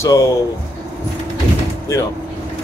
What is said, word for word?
So, you know,